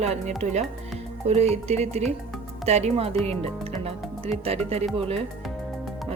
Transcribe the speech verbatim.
അരിഞ്ഞിട്ടില്ല. ഒരു ഇത്തിരി ഇത്തിരി തരി മാതിരി ഉണ്ട്, കണ്ടോ? ഇത്തിരി തരി തരി പോലെ